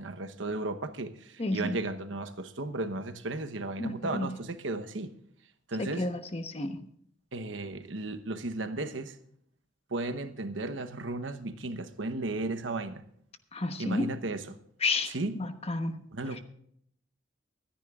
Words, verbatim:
al resto de Europa que iban Sí, llegando nuevas costumbres, nuevas experiencias y la vaina mutaba. No, esto ujú, se quedó así. se quedó Entonces, así, sí. eh, l- los islandeses pueden entender las runas vikingas, pueden leer esa vaina. ¿Ah, sí? Imagínate eso. Ush, ¿Sí? bacano. Una locura.